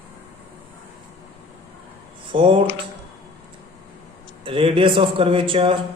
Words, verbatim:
Fourth, radius of curvature